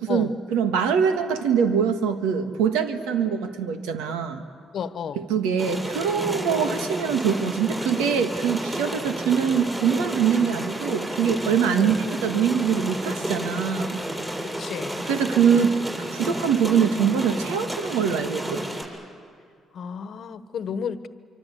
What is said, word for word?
무슨 어. 그런 마을회관 같은 데 모여서 그 보자기 싸는 거 같은 거 있잖아. 어어. 예쁘게. 그런 거 하시면 좋을 것 같은데 그게 그 기업에서 주는 돈만 받는 게 아니고 그게 얼마 안 되니까 노인분들이 못 하시잖아. 그치. 그래서 그 부족한 부분을 정부에서 채워주는 걸로 알고 있거든. 아 그건 너무